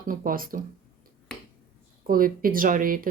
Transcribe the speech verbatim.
пасту, коли піджарюєте